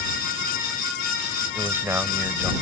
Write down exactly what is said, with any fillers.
It was now near dawn.